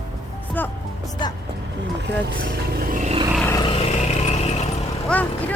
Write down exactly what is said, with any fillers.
Stop, stop. Hmm, kira. Wah,